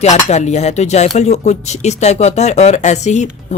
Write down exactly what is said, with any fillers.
तैयार कर लिया है। तो जायफल जो कुछ इस टाइप का होता है और ऐसे ही